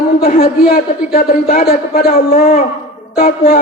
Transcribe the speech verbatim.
Bahagia ketika beribadah kepada Allah. Takwa